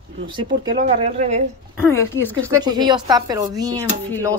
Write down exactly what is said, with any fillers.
No sé por qué lo agarré al revés. Y es que este cuchillo está pero bien filoso.